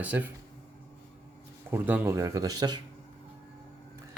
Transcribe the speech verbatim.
Maalesef kurdan dolayı arkadaşlar.